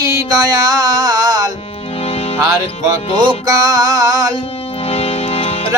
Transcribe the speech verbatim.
দয়াল আর কত কাল